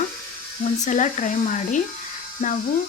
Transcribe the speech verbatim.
ಒಂದ್ಸಲ ಟ್ರೈ ಮಾಡಿ. ನಾವು